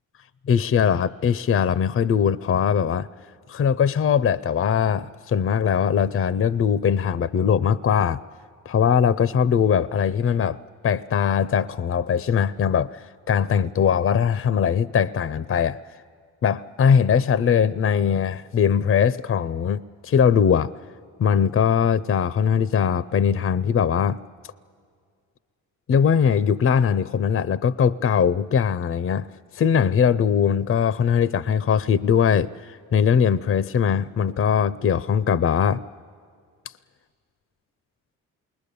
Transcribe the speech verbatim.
เอเชียเหรอครับเอเชียเราไม่ค่อยดูเพราะว่าแบบว่าคือเราก็ชอบแหละแต่ว่าส่วนมากแล้วอะเราจะเลือกดูเป็นทางแบบยุโรปมากกว่าเพราะว่าเราก็ชอบดูแบบอะไรที่มันแบบแปลกตาจากของเราไปใช่ไหมอย่างแบบการแต่งตัววัฒนธรรมอะไรที่แตกต่างกันไปอ่ะแบบอ่ะเห็นได้ชัดเลยใน The Empress ของที่เราดูอ่ะมันก็จะค่อนข้างที่จะไปในทางที่แบบว่า เรียกว่าไงยุคล่าอาณานิคมนั่นแหละแล้วก็เก่าๆทุกอย่างอะไรเงี้ยซึ่งหนังที่เราดูมันก็ค่อนข้างที่จะให้ข้อคิดด้วยในเรื่อง The Empress ใช่ไหมมันก็เกี่ยวข้องกับแบบว่า